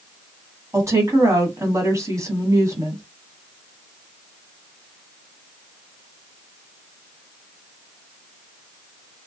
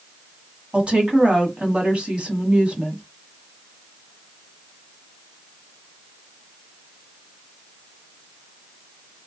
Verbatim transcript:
I'll take her out and let her see some amusement.